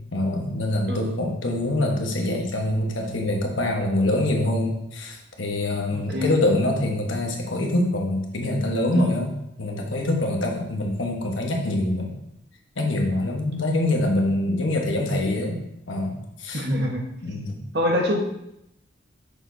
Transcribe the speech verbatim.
Ờ, nên là tôi Ừ. muốn tôi muốn là tôi sẽ dạy cho cho thiên về cấp ba là người lớn nhiều hơn. Thì ờ, Ok. cái đối tượng đó thì người ta sẽ có ý thức rồi, kiểu như người ta lớn rồi á, người ta có ý thức rồi, người ta mình không cần phải nhắc nhiều, nhắc nhiều mà nó nó giống như là mình giống như thầy giám thị vậy. Ờ, ừ. Thôi nói chung